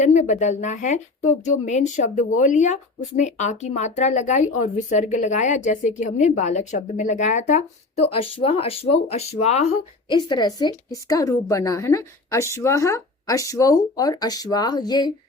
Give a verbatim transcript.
में बदलना है तो जो मेन शब्द वो लिया, उसमें आ की मात्रा लगाई और विसर्ग लगाया, जैसे कि हमने बालक शब्द में लगाया था। तो अश्वः, अश्वौ, अश्वाह, इस तरह से इसका रूप बना है ना। अश्वः, अश्वौ और अश्वाह, ये